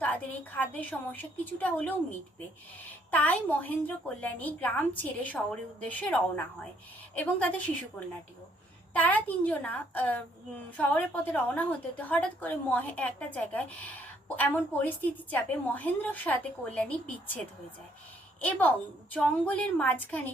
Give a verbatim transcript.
তাদের এই খাদ্যের সমস্যা কিছুটা হলেও মিটবে। তাই মহেন্দ্র কল্যাণী গ্রাম ছেড়ে শহরের উদ্দেশ্যে রওনা হয় এবং তাদের শিশুকন্যাটিও। তারা তিনজনা শহরের পথে রওনা হতে হতে হঠাৎ করে মহে একটা জায়গায় এমন পরিস্থিতি চাপে মহেন্দ্রর সাথে কল্যাণী বিচ্ছেদ হয়ে যায় এবং জঙ্গলের মাঝখানে